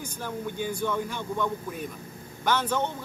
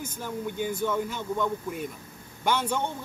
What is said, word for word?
Islamu mugenzi wawe ntago babukureba banza